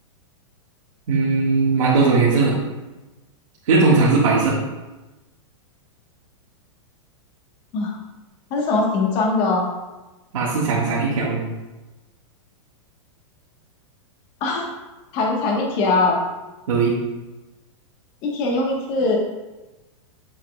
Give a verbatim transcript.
嗯，蛮多种颜色的，可是通常是白色。啊，它是什么形状的哦？啊，是长长一条的。啊，长长一条，对，一天用一次，